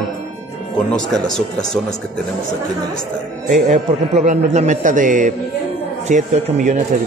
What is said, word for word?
conozca las otras zonas que tenemos aquí en el estado. Eh, eh, por ejemplo, hablando de una meta de siete, ocho millones de